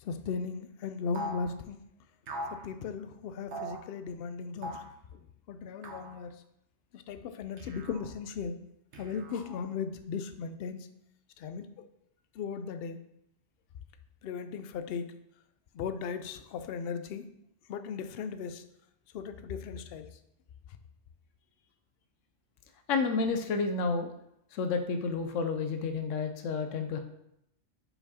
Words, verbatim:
sustaining, and long lasting for people who have physically demanding jobs or travel long hours. This type of energy becomes essential. A well cooked non veg dish maintains stamina throughout the day, preventing fatigue. Both diets offer energy, but in different ways, suited to different styles. And many studies now show that people who follow vegetarian diets uh, tend to